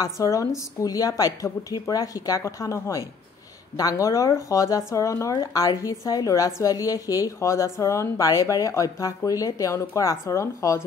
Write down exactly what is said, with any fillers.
আচৰণ স্কুলীয়া পাঠ্যপুথিৰ পৰা শিকা কথা নহয়। ডাঙৰৰ সজ আচৰণৰ আৰ্হি চাই ল'ৰা ছোৱালীয়ে সেই সজ আচৰণ বাৰে বাৰে অভ্যাস কৰিলে তেওঁলোকৰ আচৰণ সজ